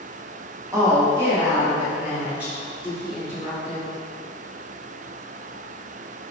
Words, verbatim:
"Oh, get out of it, Madge," Dickie interrupted.